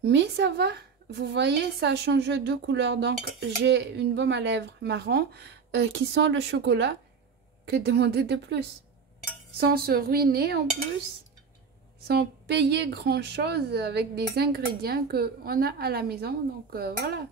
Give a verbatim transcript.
Mais ça va, vous voyez, ça a changé de couleur. Donc, j'ai une baume à lèvres marron euh, qui sent le chocolat. Que demander de plus? Sans se ruiner en plus. Sans payer grand chose avec des ingrédients qu'on a à la maison. Donc, euh, voilà.